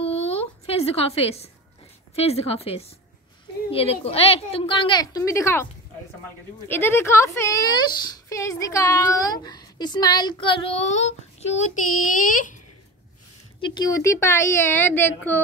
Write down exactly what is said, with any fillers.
Face दिखाओ, face face दिखाओ, face. ये देखो, ए तुम कहाँ गए? तुम भी दिखाओ, इधर दिखाओ फेस, फेस दिखाओ, स्माइल करो। क्यूटी, ये क्यूटी पाई है, देखो।